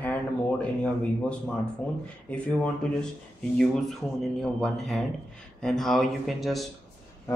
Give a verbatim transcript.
hand mode in your Vivo smartphone. If you want to just use phone in your one hand, and how you can just